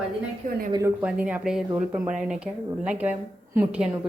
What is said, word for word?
પાદી નાખ્યો અને હવે લોટ બાંધીને આપણે રોલ પણ બનાવી નાખ્યા. રોલ ના કહેવાય, મુઠિયાનું